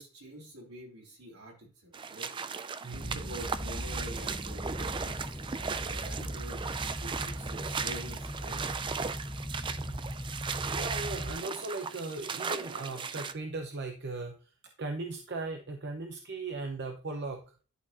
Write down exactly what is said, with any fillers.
has changed the way we see art itself. Right? We used to go to Yeah, yeah, and also like uh, even uh, pa- painters like uh, Kandinsky, uh, Kandinsky and uh, Pollock.